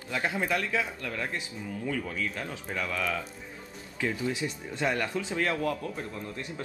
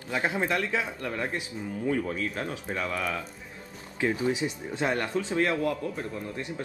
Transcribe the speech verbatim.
La caja metálica, la verdad que es muy bonita, no esperaba que tuviese... O sea, el azul se veía guapo, pero cuando tienes